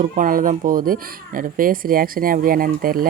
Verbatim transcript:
ஒரு கோணால தான் போகுது. என்னோடய ஃபேஸ் ரியாக்ஷனே அப்படியானு தெரியல.